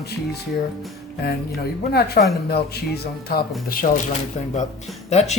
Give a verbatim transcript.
cheese here, and you know we're not trying to melt cheese on top of the shells or anything, but that cheese